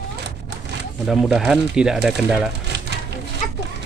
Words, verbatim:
Mudah-mudahan tidak ada kendala.